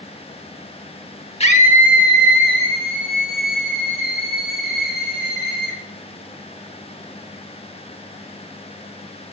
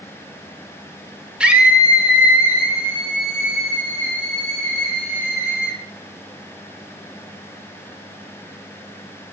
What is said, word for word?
(no speech)